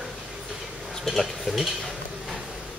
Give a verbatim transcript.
It's a bit lucky for me.